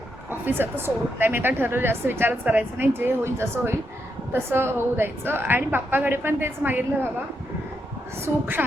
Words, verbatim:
Office आता सोडलं आहे मी. आता ठरवलं जास्त विचारच करायचं नाही, जे होईल जसं होईल तसं होऊ द्यायचं. आणि बाप्पाकडे पण तेच मागितलं, बाबा सुख